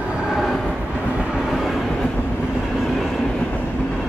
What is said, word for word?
(no speech)